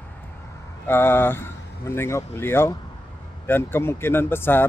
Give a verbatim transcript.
uh, menengok beliau, dan kemungkinan besar